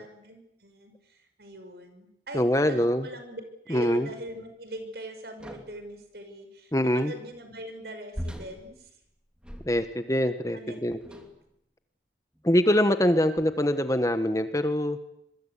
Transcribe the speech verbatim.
Mm, ayun. Oo Ayun nga natanong 'no? ko lang din kayo Mm. dahil mahilig kayo sa murder mystery, Mm. napanood niyo na ba yung The Residence? Residence, Sa Residence. Netflix. Hindi ko lang matandaan kung napanood na ba namin 'yan pero